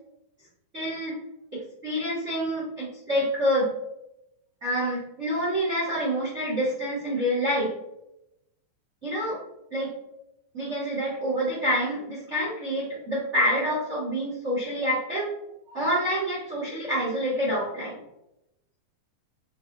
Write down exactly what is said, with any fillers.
still experiencing it's like uh, um, loneliness or emotional distance in real life. You know, like we can say that over the time, this can create the paradox of being socially active online yet socially isolated offline.